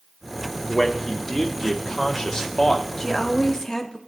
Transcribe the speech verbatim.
When he did give conscious thought. De always had